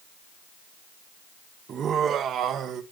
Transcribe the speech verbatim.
(no speech)